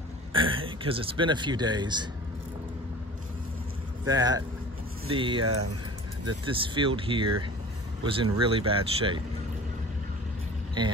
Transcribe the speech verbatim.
because it's been a few days that the uh, that this field here was in really bad shape.